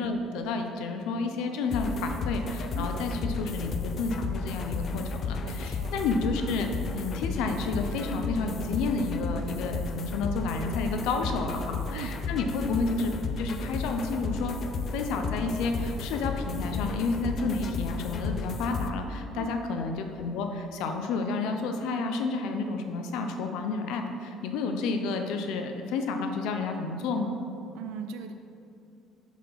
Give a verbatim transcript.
得到只能说一些正向的反馈，然后再去促使你更强的这样一个过程了。那你就是嗯，听起来你是一个非常非常有经验的一个一个怎么说呢，做懒人菜的一个高手了哈。那你会不会就是就是拍照记录说分享在一些社交平台上？因为现在自媒体啊什么的都比较发达了，大家可能就很多小红书有教人家做菜啊，甚至还有那种什么下厨房那种 app， 你会有这一个就是分享上去教人家怎么做吗？